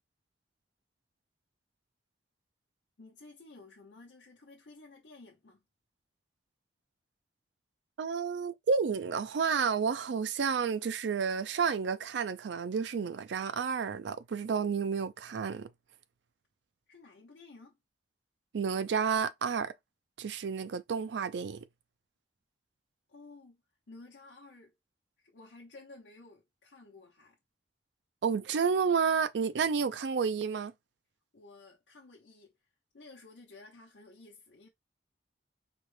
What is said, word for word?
你最近有什么就是特别推荐的电影吗？嗯，电影的话，我好像就是上一个看的可能就是《哪吒二》了，不知道你有没有看是哪一部电影？《哪吒二》，就是那个动画电影。哦，哪吒二，我还真的没有看过还，哦，真的吗？你那你有看过一吗？我看过一，那个时候就觉得它很有意思，因为